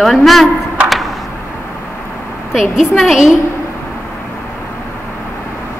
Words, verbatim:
والمات. طيب دي اسمها ايه؟